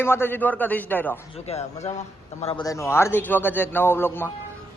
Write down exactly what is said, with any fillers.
માતાજી દ્વારકાધીશ ડાયરો શું કે મજામાં તમારા બધાનું હાર્દિક સ્વાગત છે એક નવા બ્લોગમાં।